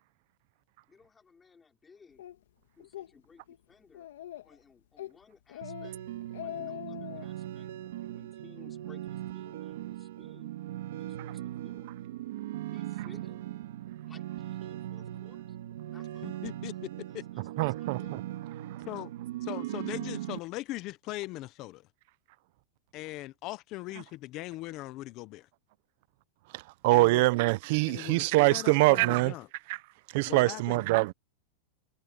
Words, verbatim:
You don't have a man that big who's such a great defender on, in, on one aspect, but in no other aspect. And when teams break his team down, his speed, and he starts to move, he's sitting like the whole fourth quarters. That's so, so, so they just so the Lakers just played Minnesota, and Austin Reeves hit the game winner on Rudy Gobert. Oh and yeah, was, man. He he sliced him up, man. He sliced him up, dog.